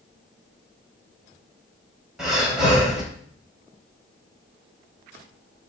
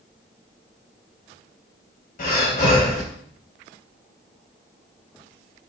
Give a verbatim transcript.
(no speech)